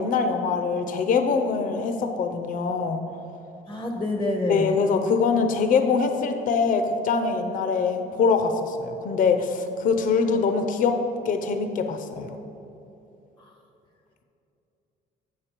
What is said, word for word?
옛날 영화를 재개봉을 했었거든요. 아, 네네네. 네, 그래서 그거는 재개봉했을 때 극장에 옛날에 보러 갔었어요. 근데 그 둘도 너무 귀엽게 재밌게 봤어요.